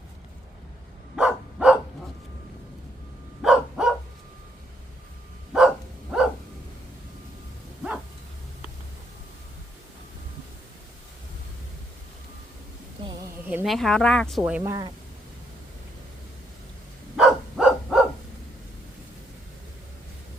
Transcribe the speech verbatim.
เห็นไหมคะรากสวยมาก